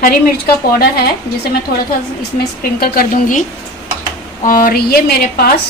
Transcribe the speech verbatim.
हरी मिर्च का पाउडर है जिसे मैं थोड़ा थोड़ा इसमें स्प्रिंकल कर दूंगी। और ये मेरे पास